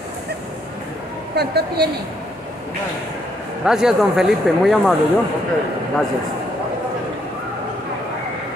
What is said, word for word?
¿Cuánto tiene? Gracias, don Felipe, muy amable, ¿yo? Okay. Gracias.